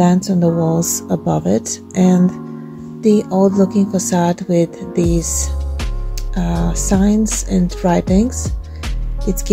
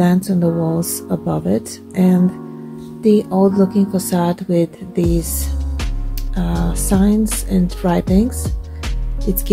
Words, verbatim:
plants on the walls above it, and the old looking facade with these uh, signs and writings. It's